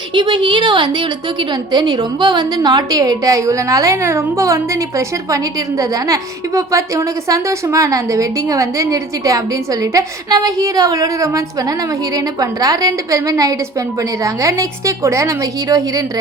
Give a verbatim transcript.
இப்போ ஹீரோ வந்து இவளை தூக்கிட்டு வந்துட்டு நீ ரொம்ப வந்து நாட்டி ஆகிட்ட, இவ்வளோ நாளாக என்ன ரொம்ப வந்து நீ ப்ரெஷர் பண்ணிட்டு இருந்தது தானே, இப்போ பார்த்து உனக்கு சந்தோஷமா நான் அந்த வெட்டிங்கை வந்து நிறுத்திட்டேன் அப்படின்னு சொல்லிட்டு நம்ம ஹீரோ அவளோட ரொமான்ஸ் பண்ண நம்ம ஹீரோயின் பண்ணுறா. ரெண்டு பேருமே நைட்டு ஸ்பெண்ட் பண்ணிடுறாங்க. நெக்ஸ்ட் டே கூட நம்ம ஹீரோ ஹீரோயின்